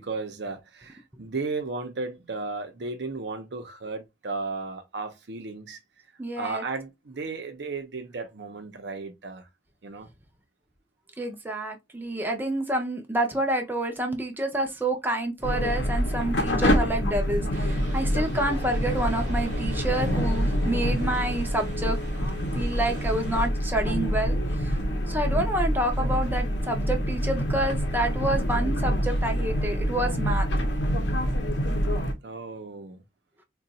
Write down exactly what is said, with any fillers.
because uh, they wanted uh, they didn't want to hurt uh, our feelings. uh, Yes, and they they did that moment right, uh, you know. exactly. I think some that's what I told. Some teachers are so kind for us, and some teachers are like devils. I still can't forget one of my teacher who made my subject feel like I was not studying well. So I don't want to talk about that subject teacher because that was one subject I hated. It was math. Oh,